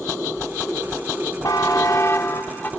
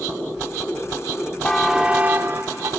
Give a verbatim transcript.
(no speech)